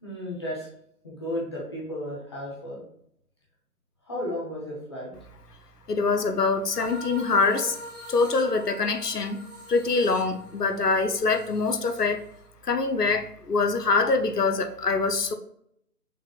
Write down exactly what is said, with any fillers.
Hmm, that's good. The people were helpful. How long was your flight? It was about seventeen hours total with the connection, pretty long, but I slept most of it. Coming back was harder because I was so